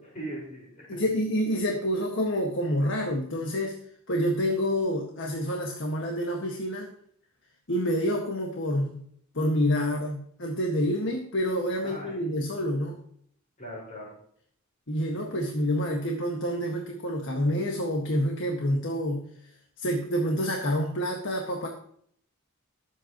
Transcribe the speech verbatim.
Sí, Y, se- y, y- y se puso como, como raro. Entonces, pues yo tengo acceso a las cámaras de la oficina y me dio como por, por mirar antes de irme, pero obviamente ay, miré solo, ¿no? claro, claro. Y dije, no, pues miremos a ver qué pronto dónde fue que colocaron eso, o quién fue que de pronto se, de pronto sacaron plata para